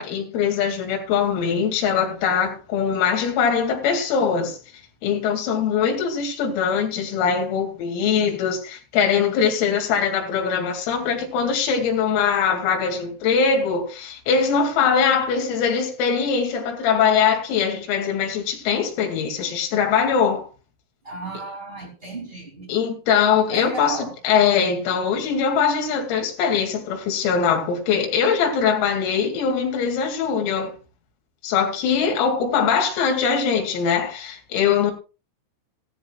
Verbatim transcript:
empresa júnior atualmente ela está com mais de quarenta pessoas. Então, são muitos estudantes lá envolvidos, querendo crescer nessa área da programação, para que quando chegue numa vaga de emprego, eles não falem, ah, precisa de experiência para trabalhar aqui. A gente vai dizer, mas a gente tem experiência, a gente trabalhou. Ah, entendi. Então, eu posso, é, então, hoje em dia eu posso dizer, eu tenho experiência profissional, porque eu já trabalhei em uma empresa júnior, só que ocupa bastante a gente, né? Eu não